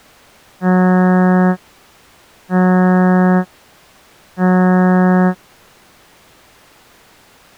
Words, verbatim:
(no speech)